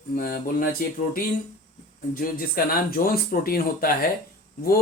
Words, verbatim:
बोलना चाहिए प्रोटीन जो जिसका नाम जोन्स प्रोटीन होता है वो